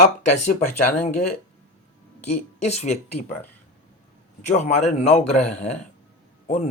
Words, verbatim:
आप कैसे पहचानेंगे कि इस व्यक्ति पर जो हमारे नौ ग्रह हैं